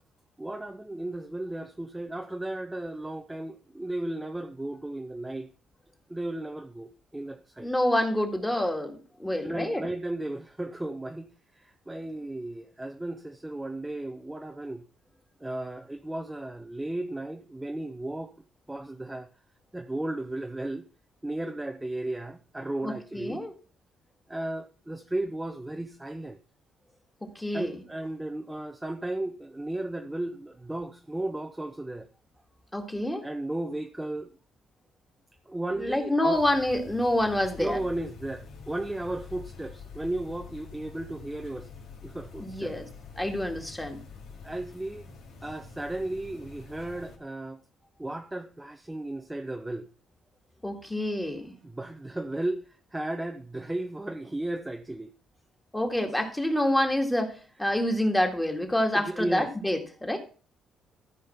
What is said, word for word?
What happened in this well? They are suicide. After that, a long time they will never go to in the night. They will never go in that side. No one go to the well, Night right? night time they will not go. My my husband's sister one day. What happened? Uh, it was a late night when he walked past the that old well well near that area, a road actually. Okay. Uh, the street was very silent, and Okay. and uh, sometime near that well, dogs, no dogs also there, Okay. and no vehicle. Like Only no our, one is, no one was no there. one is there. Only our footsteps. When you walk, you able to hear your your footsteps. Yes, I do understand. Actually, uh, suddenly we heard uh, water flashing inside the well, Okay. but the well had a dry for years actually. Okay. Actually, no one is uh, uh, using that well because after Yes, that death, right?